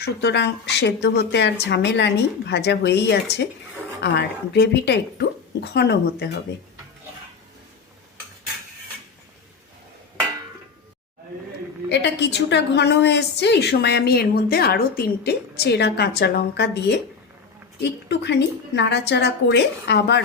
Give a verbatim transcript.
সুতরাং সেদ্ধ হতে আর ঝামেলা নেই, ভাজা হয়েই আছে। আর গ্রেভিটা একটু ঘন হতে হবে। এটা কিছুটা ঘন হয়ে এসছে। এই সময় আমি এর মধ্যে আরও তিনটে চেরা কাঁচা লঙ্কা দিয়ে একটুখানি নাড়াচাড়া করে আবার